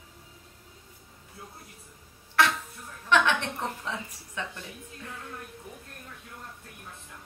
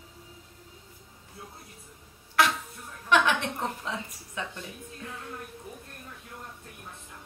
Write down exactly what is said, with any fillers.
あ、猫パンチ炸裂。